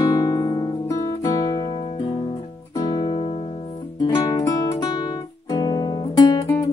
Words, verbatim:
(no speech)